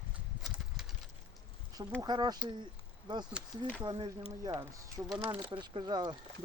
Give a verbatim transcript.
Щоб був хороший доступ світла нижньому ярусу, щоб вона не перешкоджала